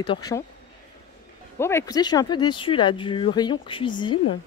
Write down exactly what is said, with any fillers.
Les torchons. Bon bah écoutez, je suis un peu déçue là du rayon cuisine.